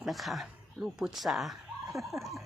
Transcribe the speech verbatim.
นะคะลูกพุทรา